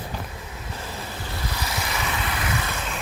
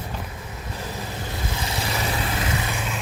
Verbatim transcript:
(no speech)